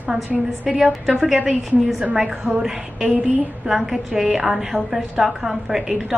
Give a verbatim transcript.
sponsoring this video. Don't forget that you can use my code eighty Blanca J on HelloFresh dot com for eighty dollars